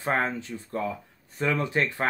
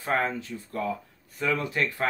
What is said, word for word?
fans, you've got Thermaltake fans.